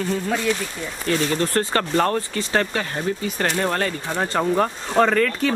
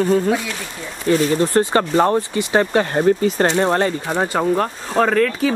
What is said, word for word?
और ये देखिए, ये देखिए दोस्तों इसका ब्लाउज किस टाइप का हैवी पीस रहने वाला है दिखाना चाहूंगा। और रेट की